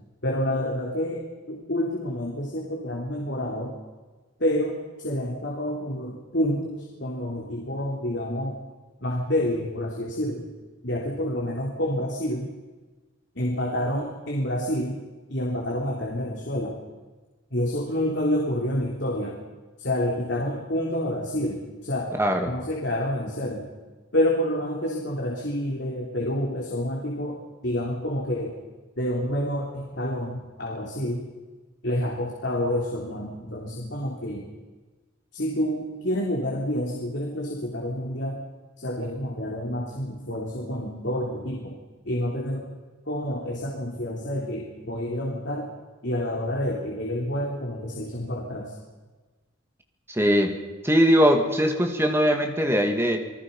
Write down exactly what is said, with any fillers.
Pero la verdad que últimamente siento que han mejorado, pero se le han tapado con los puntos con los equipos, digamos, más débiles, por así decirlo, ya que por lo menos con Brasil empataron en Brasil y empataron acá en Venezuela. Y eso nunca había ocurrido en la historia. O sea, le quitaron puntos a Brasil. O sea, no Claro. se quedaron en cero. Pero por lo menos que si contra Chile, Perú, que son un equipo, digamos, como que de un menor escalón a Brasil, les ha costado eso, hermano. Entonces, como que si tú quieres jugar bien, si tú quieres clasificar un mundial, o sea, tienes que dar el máximo esfuerzo con todo el equipo y no tener como esa confianza de que voy a ir a montar y a la hora de que llegue el juego, como que se echan para atrás. Sí, sí, digo, pues es cuestión obviamente de ahí de,